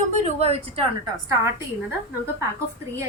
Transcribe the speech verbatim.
അമ്പത് രൂപ വെച്ചിട്ടാണ് കേട്ടോ സ്റ്റാർട്ട് ചെയ്യുന്നത്. നമുക്ക് പാക്ക് ഓഫ് ത്രീ